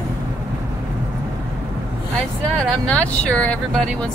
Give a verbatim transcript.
I said, I'm not sure everybody wants